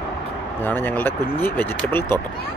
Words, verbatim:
ഇതാണ് ഞങ്ങളുടെ കുഞ്ഞി വെജിറ്റബിൾ തോട്ടം.